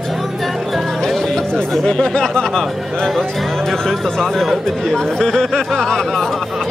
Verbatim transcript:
Wir können das alle auch bedienen.